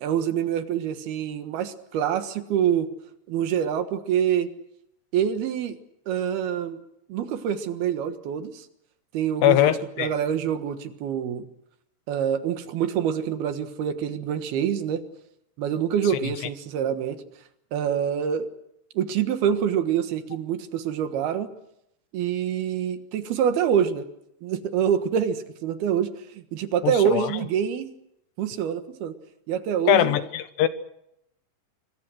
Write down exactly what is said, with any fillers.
É uns MMORPG assim, mais clássico no geral, porque ele ah, nunca foi assim o melhor de todos. Tem alguns Aham, jogos que a sim. galera jogou, tipo. ah, um que ficou muito famoso aqui no Brasil foi aquele Grand Chase, né? Mas eu nunca joguei, Sim, sim. assim, sinceramente. Ah, o Tibia foi um que eu joguei, eu sei que muitas pessoas jogaram. E tem que funcionar até hoje, né? A loucura é isso, que funciona até hoje. E tipo, até hoje Funciona. ninguém. Funciona, funciona. E até Cara, hoje. mas